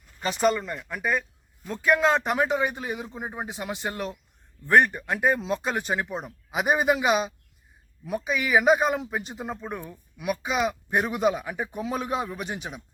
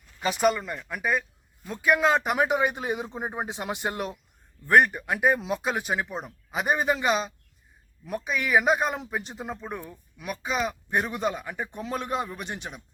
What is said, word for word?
కష్టాలు ఉన్నాయి. అంటే ముఖ్యంగా టమాటో రైతులు ఎదుర్కొనేటువంటి సమస్యల్లో విల్ట్ అంటే మొక్కలు చనిపోవడం, అదేవిధంగా మొక్క ఈ ఎండాకాలం పెంచుతున్నప్పుడు మొక్క పెరుగుదల అంటే కొమ్మలుగా విభజించడం,